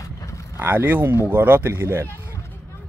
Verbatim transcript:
عليهم مجاراة الهلال.